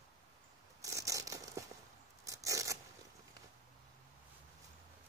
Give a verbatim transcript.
(no speech)